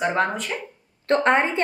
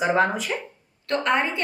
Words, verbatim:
કરવાનું છે. તો આ રીતે